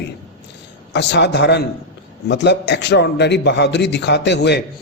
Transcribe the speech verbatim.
असाधारण मतलब एक्स्ट्राऑर्डिनरी बहादुरी दिखाते हुए